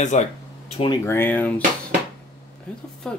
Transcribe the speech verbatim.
It's like twenty grams. Who the fuck